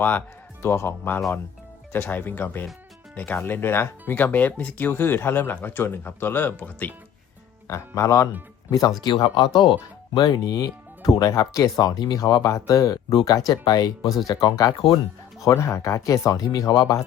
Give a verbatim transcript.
ว่าตัวของมารอนจะใช้วิงกัมเบสในการเล่นด้วยนะวิงกัมเบสมีสกิลคือถ้าเริ่มหลังก็จวนหนึ่งครับตัวเริ่มปกติอ่ะมารอนมีสองสกิลครับออโต้เมื่ออยู่นี้ถูกไล่ทับเกรดสองที่มีคำว่าบาร์เตอร์ดูการ์ดเจ็ดไปบนสุดจากกองการ์ดคุณค้นหาการ์ดเกรดสองที่มีคำว่าบาร์